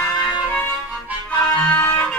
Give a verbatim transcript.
(no speech)